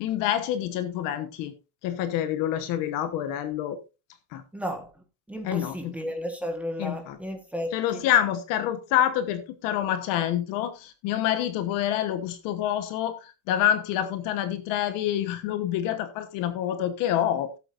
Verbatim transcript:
invece di centoventi. Che facevi? Lo lasciavi là, poverello? Ah, No, eh no, impossibile lasciarlo là, infatti. in Ce lo effetti. siamo scarrozzato per tutta Roma Centro. Mio marito, poverello, questo coso davanti la fontana di Trevi, io l'ho obbligata a farsi una foto che ho.